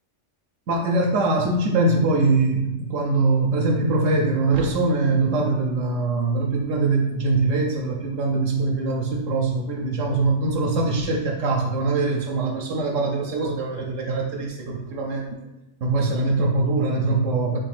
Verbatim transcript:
Ma in realtà se tu ci pensi poi, quando per esempio i profeti erano le persone dotate della, della più grande gentilezza, della più grande disponibilità verso il prossimo, quindi diciamo sono- non sono stati scelti a caso, devono avere, insomma, la persona che parla di queste cose deve avere delle caratteristiche obiettivamente, non può essere né troppo dura né troppo